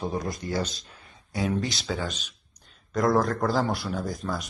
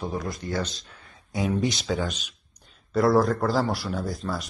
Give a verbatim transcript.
todos los días en vísperas, pero lo recordamos una vez más